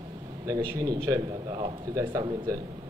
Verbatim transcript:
那个虚拟券盘的哈，就在上面这里。